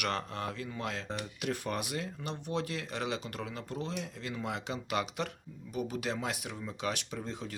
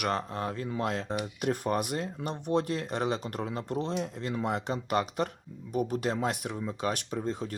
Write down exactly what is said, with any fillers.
Він має три фази на вводі, реле контролю напруги, він має контактор, бо буде майстер-вимикач при виході